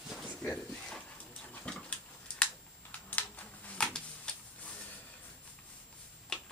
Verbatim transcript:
Let's get it.